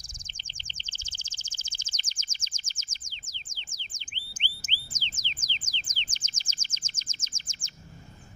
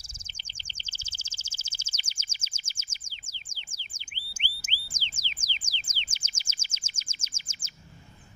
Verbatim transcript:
(no speech)